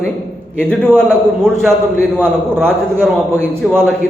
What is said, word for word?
ఎదుటి వాళ్లకు మూడు శాతం లేని వాళ్లకు రాజ్యాధికారం అప్పగించి వాళ్ళకి